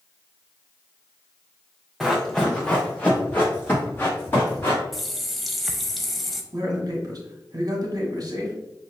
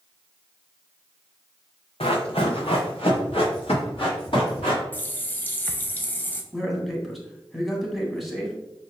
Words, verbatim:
Where are the papers? Have you got the papers safe?